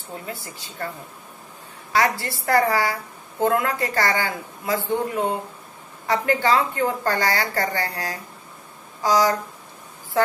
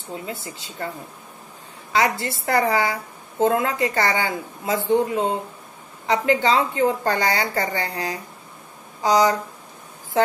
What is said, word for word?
School में शिक्षिका हूँ। आज जिस तरह कोरोना के कारण मजदूर लोग अपने गांव की ओर पलायन कर रहे हैं और